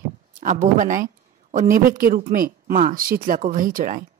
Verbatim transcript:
आप वो बनाएं और नैवेद्य के रूप में माँ शीतला को वही चढ़ाएं।